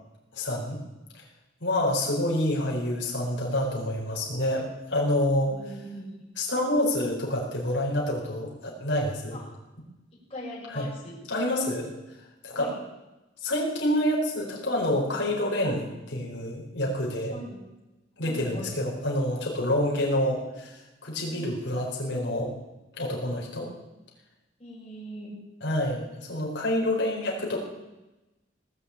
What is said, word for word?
さん。まあ、すごいいい俳優さんだなと思いますね。あの、うん。スター・ウォーズとかってご覧になったことなないですはい。ありますなんか、最近のやつだと、あの、カイロ・レンっていう役で出てるんですけど、あの、ちょっとロン毛の唇分厚めの男の人。はい。そのカイロ・レン役と